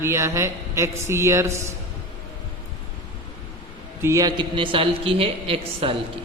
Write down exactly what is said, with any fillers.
दिया है x years, दिया कितने साल की है, एक्स साल की।